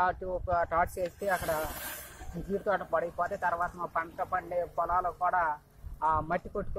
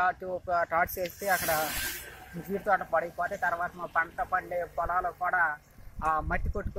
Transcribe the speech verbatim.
అటు టాట్స్ వేస్తే అక్కడ జీడి తోట పడిపోతే తర్వాత మా పంట పండే పొలాలు కూడా ఆ మట్టి కొట్టుకు